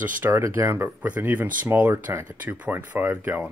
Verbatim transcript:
to start again, but with an even smaller tank, a two point five gallon.